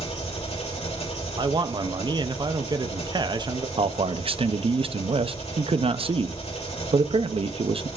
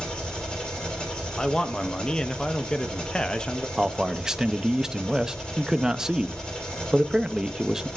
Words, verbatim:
I want my money, and if I don't get it in cash, I'm... How far it extended east and west, he could not see, but apparently it was